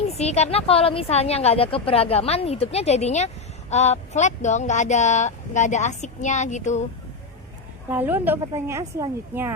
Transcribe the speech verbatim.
sih, karena kalau misalnya nggak ada keberagaman hidupnya jadinya uh, flat dong, nggak ada nggak ada asiknya gitu. Lalu untuk pertanyaan selanjutnya,